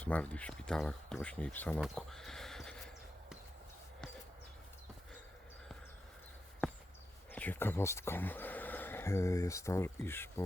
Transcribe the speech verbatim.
Zmarli w szpitalach w Krośnie i w Sanoku. Ciekawostką jest to, iż po